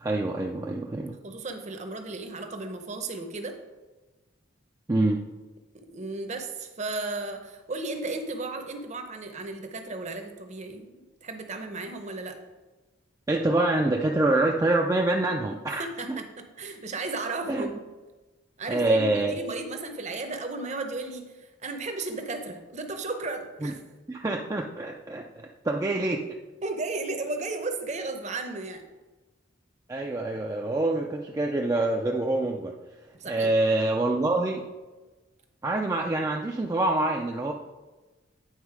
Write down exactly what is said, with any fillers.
أيوه، أيوه، أيوه، أيوه. خصوصًا في الأمراض اللي ليها علاقة بالمفاصل وكده. إمم. إمم، بس فقُل لي أنت إيه انطباعك إيه انطباعك عن عن الدكاترة والعلاج الطبيعي؟ تحب تتعامل معاهم والّا لأ؟ أنت بقى عن الدكاترة والعلاج الطبيعي ربنا يبعدنا عنهم. مش عايزة أعرفهم. عارف زي ما يكون بييجي آآ مريض مثلًا في العيادة أول ما يقعد يقول لي: "أنا ما باحبش الدكاترة." قُلت له: "طب شكرًا." طب جاي ليه؟ جاي ليه؟ هو جاي بُص جاي غصب عنّه يعني. أيوه، أيوه، أيوه. هو ما بيكونش كده غير ل غير وهو مُجبر. صحيح. آآ والله عادي ما يعني ما عنديش انطباع معيّن اللي هو